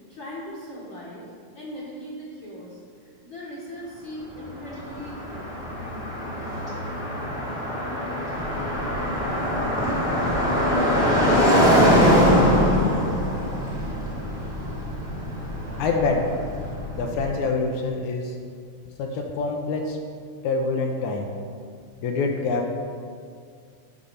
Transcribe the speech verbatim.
trying to survive and navigate the chaos. The research seemed incredibly I bet the French Revolution is such a complex, turbulent time. Did it cap